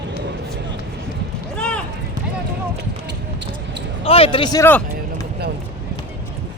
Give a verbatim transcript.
Oy, three zero.